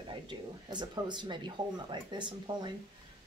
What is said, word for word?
that I do, as opposed to maybe holding it like this and pulling.